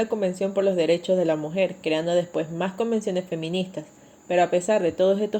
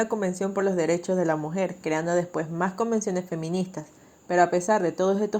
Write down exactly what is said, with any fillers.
la Convención por los Derechos de la Mujer, creando después más convenciones feministas. Pero a pesar de todos estos